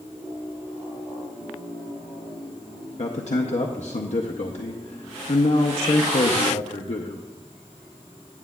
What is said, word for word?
Got the tent up with some difficulty, and now stay close after a good